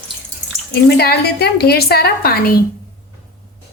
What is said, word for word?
इनमें डाल देते हैं हम ढेर सारा पानी।